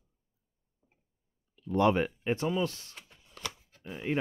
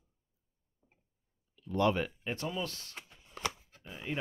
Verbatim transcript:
Love it. It's almost, uh, you know,